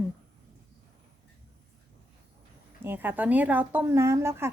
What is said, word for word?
เนี่ยค่ะตอนนี้เราต้มน้ำแล้วค่ะ